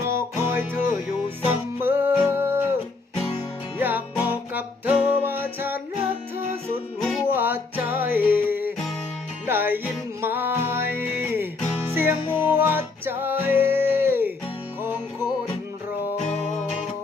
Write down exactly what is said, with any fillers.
รอคอยเธออยู่เสมออยากบอกกับเธอว่าฉันรักเธอสุดหัวใจได้ยินไหมเสียงหัวใจของคน